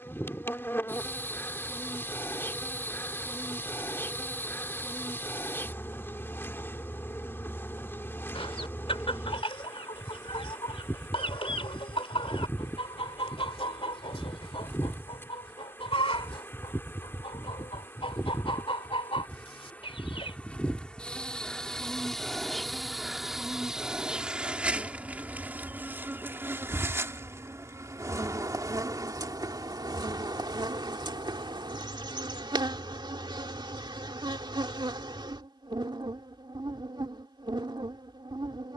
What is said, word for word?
(no speech)